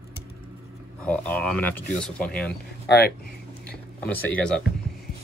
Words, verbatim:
Oh, I'm gonna have to do this with one hand. All right, I'm gonna set you guys up.